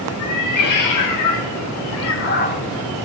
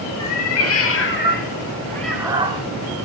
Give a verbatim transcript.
(no speech)